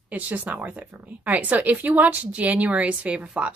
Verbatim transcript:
It's just not worth it for me. All right, so if you watch January's favorite flops,